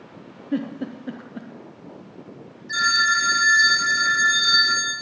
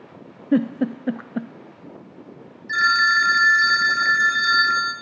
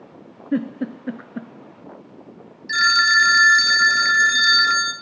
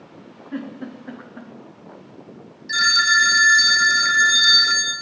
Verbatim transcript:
(no speech)